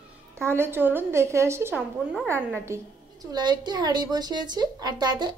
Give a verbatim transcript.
তাহলে চলুন দেখে আসি সম্পূর্ণ রান্নাটি। চুলায় একটি হাঁড়ি বসিয়েছি আর তাতে